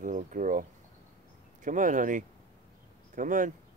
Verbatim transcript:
Little girl. Come on, honey. Come on.